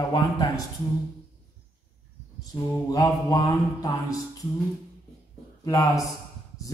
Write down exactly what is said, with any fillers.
one times two. So we have one times two plus